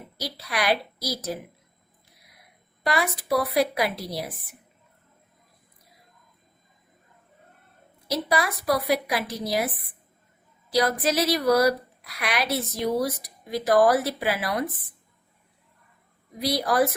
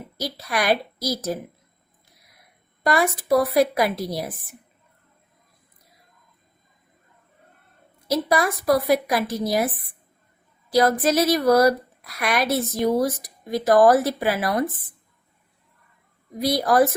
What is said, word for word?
it had eaten. Past perfect continuous. In past perfect continuous, the auxiliary verb had is used with all the pronouns. We also